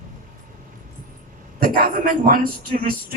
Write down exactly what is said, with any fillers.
The government wants to restrict